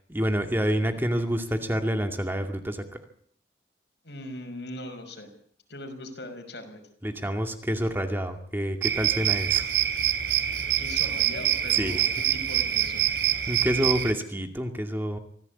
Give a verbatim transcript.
Y bueno, y adivina qué nos gusta echarle a la ensalada de frutas acá. Mm, no lo sé. ¿Qué les gusta echarle? Le echamos queso rallado. ¿Qué, qué tal suena eso? Queso rallado, Sí, pero ¿qué tipo de queso? un queso fresquito, un queso